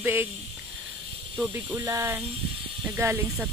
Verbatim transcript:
Tubig, tubig ulan na galing sa